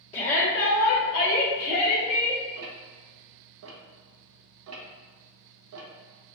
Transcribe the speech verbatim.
Tentor, are you kidding me?